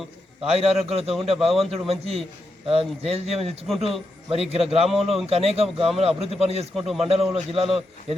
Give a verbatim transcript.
ఆయురారోగ్యాలతో ఉండే భగవంతుడు మంచి జయజీవం ఇచ్చుకుంటూ మరి గ్రామంలో ఇంకా అనేక గ్రామాల అభివృద్ధి పని చేసుకుంటూ మండలంలో జిల్లాలో